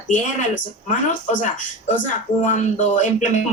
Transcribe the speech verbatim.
tierra, los seres humanos, o sea, o sea, cuando implementamos